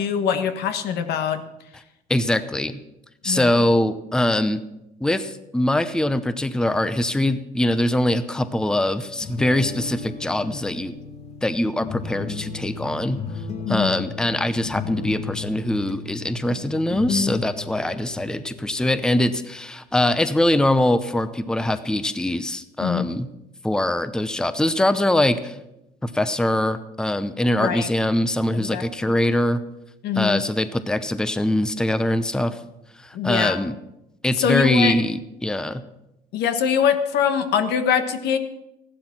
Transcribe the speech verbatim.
do what you're passionate about. Exactly. So um, with my field in particular, art history, you know, there's only a couple of very specific jobs that you that you are prepared to take on. Um, and I just happen to be a person who is interested in those. So that's why I decided to pursue it. And it's uh, it's really normal for people to have P H Ds um, for those jobs. Those jobs are like professor um, in an art right. museum, someone who's like a curator. Mm-hmm. Uh, so they put the exhibitions together and stuff. Yeah. Um, it's so very, went, yeah. Yeah, so you went from undergrad to P H D?